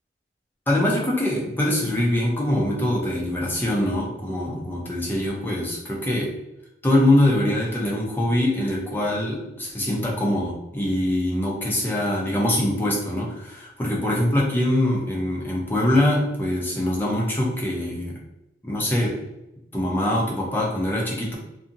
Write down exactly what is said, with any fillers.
Además, yo creo que puede servir bien como método de liberación, ¿no? Como, como te decía yo, pues creo que todo el mundo debería de tener un hobby en el cual se sienta cómodo y no que sea, digamos, impuesto, ¿no? Porque, por ejemplo, aquí en, en, en Puebla, pues se nos da mucho que, no sé, tu mamá o tu papá cuando era chiquito